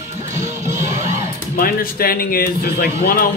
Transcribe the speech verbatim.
My understanding is there's like one-on-one